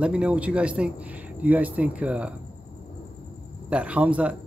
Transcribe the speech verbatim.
Let me know what you guys think. Do you guys think uh, that Hamza